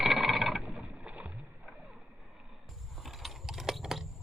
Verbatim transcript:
(no speech)